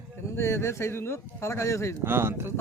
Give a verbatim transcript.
కింద ఏదే సైజు ఉందో తలకు అదే సైజు.